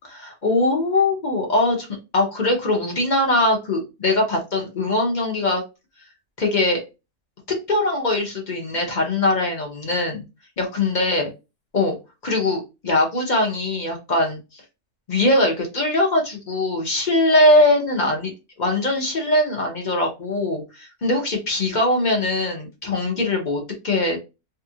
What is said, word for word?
오. 아 정 아 그래? 그럼 우리나라 그 내가 봤던 응원 경기가 되게 특별한 거일 수도 있네, 다른 나라에는 없는. 야 근데 어 그리고 야구장이 약간 위에가 이렇게 뚫려 가지고 실내는 아니 완전 실내는 아니더라고. 근데 혹시 비가 오면은 경기를 뭐 어떻게